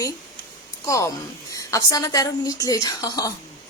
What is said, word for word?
কম। আফসানা তেরো minute late.